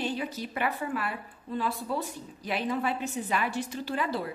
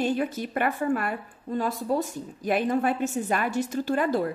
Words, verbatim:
meio aqui para formar o nosso bolsinho. E aí não vai precisar de estruturador.